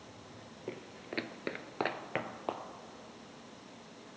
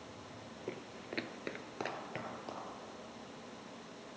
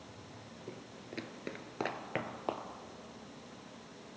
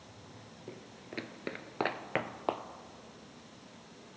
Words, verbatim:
(no speech)